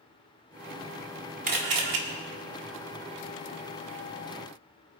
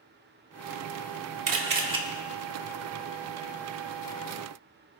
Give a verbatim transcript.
(no speech)